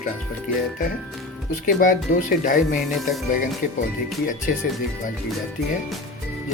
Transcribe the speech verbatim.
Transfer किया जाता है। उसके बाद दो से ढाई महीने तक बैगन के पौधे की अच्छे से देखभाल की जाती है।